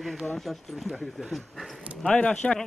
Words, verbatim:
Hayır aşağı.